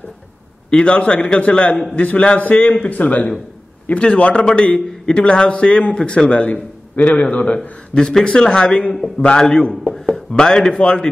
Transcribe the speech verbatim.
is also agricultural land, this will have same pixel value. If it is water body, it will have same pixel value. Wherever you have the water, this pixel having value by default.